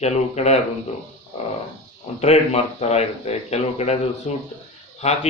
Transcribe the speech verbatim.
ಕೆಲವು ಕಡೆ ಅದೊಂದು ಟ್ರೇಡ್ ಮಾರ್ಕ್ ಥರ ಇರುತ್ತೆ, ಕೆಲವು ಕಡೆ ಅದು ಸೂಟ್ ಹಾಕಿ